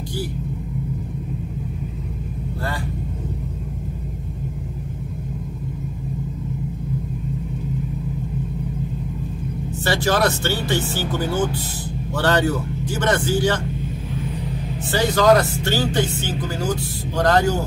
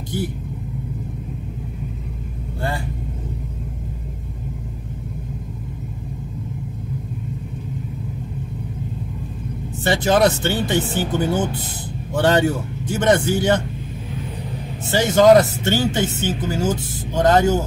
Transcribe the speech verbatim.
aqui, né? sete horas e trinta e cinco minutos, horário de Brasília. seis horas e trinta e cinco minutos, horário